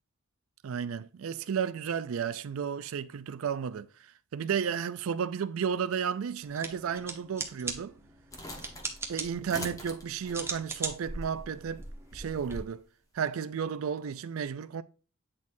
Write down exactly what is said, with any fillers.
Aynen. Eskiler güzeldi ya. Şimdi o şey kültür kalmadı. Bir de ya, soba bir, bir odada yandığı için herkes aynı odada oturuyordu. E, internet yok, bir şey yok. Hani sohbet muhabbet hep şey oluyordu. Herkes bir odada olduğu için mecbur